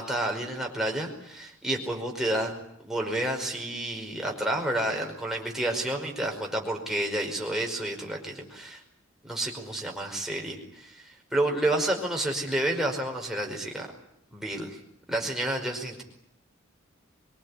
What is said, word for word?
hasta alguien en la playa y después vos te das, volvés así atrás, ¿verdad? Con la investigación y te das cuenta por qué ella hizo eso y esto y aquello. No sé cómo se llama la serie. Pero le vas a conocer, si le ves, le vas a conocer a Jessica Biel, la señora Justin